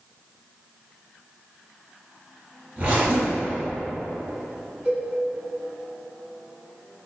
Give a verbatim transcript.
(no speech)